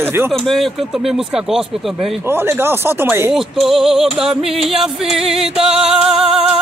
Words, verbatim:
Viu? Eu também, eu canto também música gospel também. Ô, oh, legal, solta uma aí. Por toda a minha vida